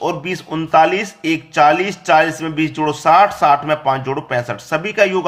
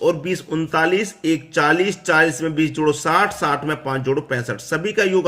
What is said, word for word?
और बीस उनतालीस, एक चालीस, चालीस में बीस जोड़ो साठ, साठ में पांच जोड़ो पैंसठ, सभी का योग